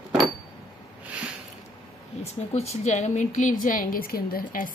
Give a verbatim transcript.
इसमें कुछ जाएगा, मिंट लीव जाएंगे इसके अंदर ऐसे।